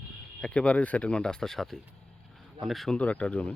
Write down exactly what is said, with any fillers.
একেবারে সেটেলমেন্ট রাস্তার সাথেই, অনেক সুন্দর একটা জমি।